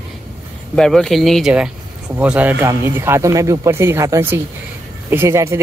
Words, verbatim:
bat ball खेलने की जगह है, बहुत सारा ड्राम नहीं दिखाता हूँ मैं भी, ऊपर से दिखाता हूँ, इसी इसी साइड से